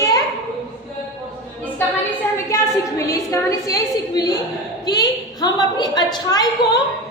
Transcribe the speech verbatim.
इस कहानी से हमें क्या सीख मिली? इस कहानी से यही सीख मिली कि हम अपनी अच्छाई को